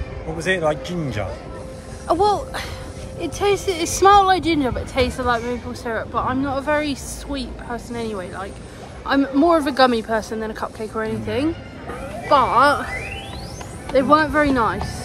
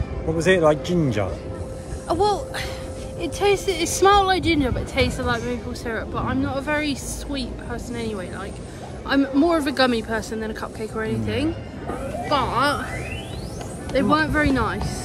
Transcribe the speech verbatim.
What was it, like ginger? Oh, well, it tasted, it smelled like ginger, but it tasted like maple syrup. But I'm not a very sweet person anyway. Like, I'm more of a gummy person than a cupcake or anything. Mm. But they weren't very nice.